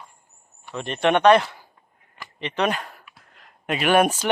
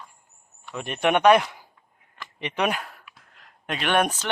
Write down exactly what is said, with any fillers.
So dito na tayo. Ito na. Nag-landslide.